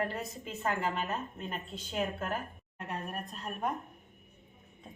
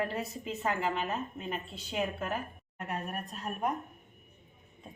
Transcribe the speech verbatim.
Recipe सांगा मला, मी नक्की शेअर करा. गाजराचा हलवा